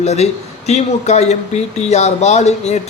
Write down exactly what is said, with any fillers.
உள்ளது. திமுக MP D R Balu நேற்று